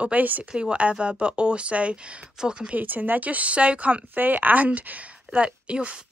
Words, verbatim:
or basically whatever, but also for competing. They're just so comfy, and like you're